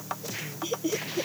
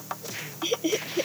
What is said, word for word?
(no speech)